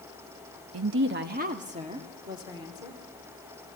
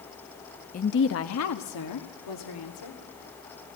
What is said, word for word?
"Indeed I have, sir," was her answer.